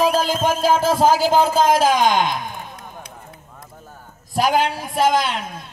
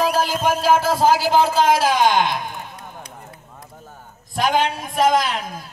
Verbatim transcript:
ಪಂದ್ಯಾಟ ಸಾಗಿ ಬರ್ತಾ ಇದೆ. Seven seven